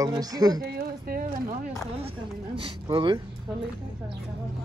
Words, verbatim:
Vamos. Aquí, yo estoy de novio sola caminando. ¿Ah, sí? Solita, para